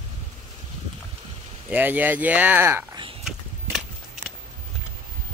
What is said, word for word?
Yeah, yeah, yeah.